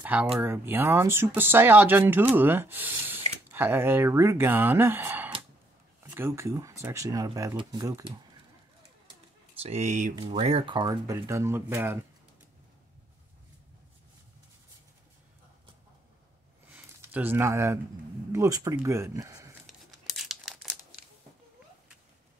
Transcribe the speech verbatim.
Power Beyond Super Saiyan two. Hirudegan. Goku. It's actually not a bad looking Goku. It's a rare card, but it doesn't look bad. Does not, uh, looks pretty good.